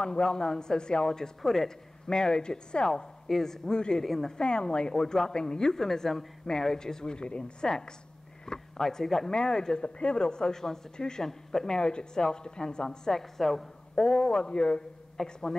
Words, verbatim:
one well-known sociologist put it, marriage itself is rooted in the family, or dropping the euphemism, marriage is rooted in sex. All right, so you've got marriage as the pivotal social institution, but marriage itself depends on sex, so all of your explanations